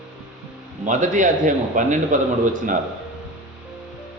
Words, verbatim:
మొదటి అధ్యాయము పన్నెండు పదమూడు వచనాలు.